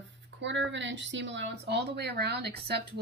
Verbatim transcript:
quarter of an inch seam allowance all the way around, except we'll